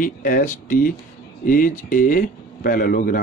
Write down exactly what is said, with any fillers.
S T is a parallelogram.